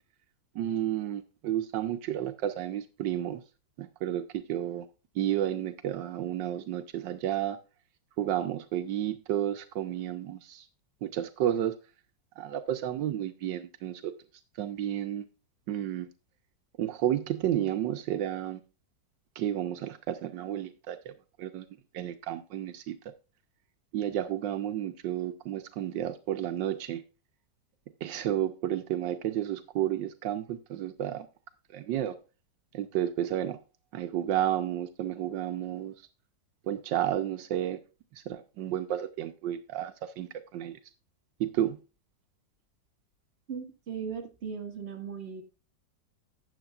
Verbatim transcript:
Mm, me gustaba mucho ir a la casa de mis primos. Me acuerdo que yo iba y me quedaba una o dos noches allá, jugábamos jueguitos, comíamos muchas cosas. Ah, la pasábamos muy bien entre nosotros. También mm, un hobby que teníamos era que íbamos a la casa de mi abuelita, ya me acuerdo, en el campo en Mesita, y allá jugábamos mucho como escondidas por la noche. Eso por el tema de que allá es oscuro y es campo, entonces da un poquito de miedo. Entonces, pues bueno, ahí jugábamos, también jugábamos ponchados, no sé, eso era un buen pasatiempo ir a esa finca con ellos. ¿Y tú? Mm, qué divertido, suena muy